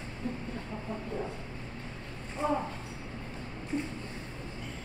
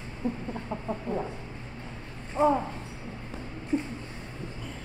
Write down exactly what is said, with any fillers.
Oh.